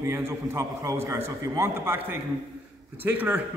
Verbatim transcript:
he ends up on top of close guard. So if you want the back taking particular